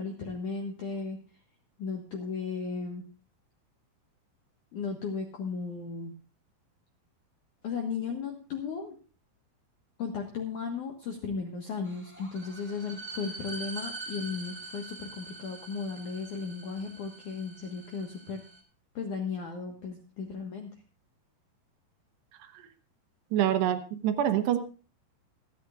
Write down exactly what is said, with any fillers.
literalmente, no tuve, no tuve como, o sea, el niño no tuvo contacto humano sus primeros años, entonces ese es el- fue el problema y el niño fue súper complicado como darle ese lenguaje porque en serio quedó súper, pues dañado, pues literalmente. La verdad, me parece un caso